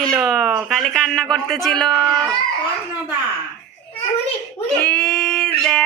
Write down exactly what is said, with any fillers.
ছিল খালি কান্না করতেছিল।